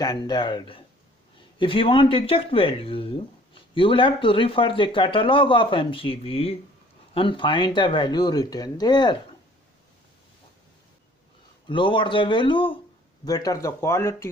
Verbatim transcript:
standard. If you want exact value, you will have to refer the catalog of M C B and find the value written there. Lower the value, better the quality